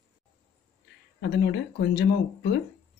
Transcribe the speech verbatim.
அதனோட கொஞ்சமாக உப்பு,